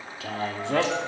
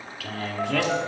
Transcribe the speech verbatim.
Time's up.